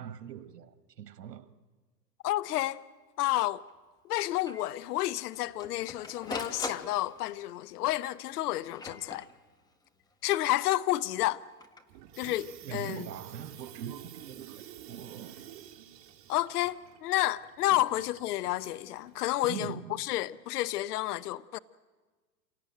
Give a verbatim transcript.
十六届了，挺长的。OK 啊，为什么我我以前在国内的时候就没有想到办这种东西，我也没有听说过有这种政策哎，是不是还分户籍的？就是嗯。OK， 那那我回去可以了解一下，可能我已经不是不是学生了，就不能。